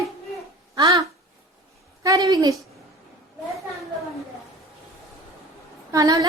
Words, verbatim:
काय रे विघ्नेश का लावला